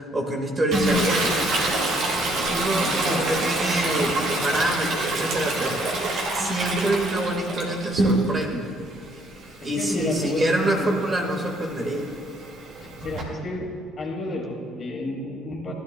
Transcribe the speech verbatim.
o que una historia sea buena. No siempre tiene parámetros, etcétera, pero siempre una buena historia te sorprende. Y si siguiera una fórmula no sorprendería. Mira, es que algo de lo de un patrón